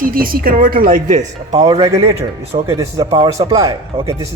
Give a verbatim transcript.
D C converter like this, a power regulator. It's okay, this is a power supply. Okay, this is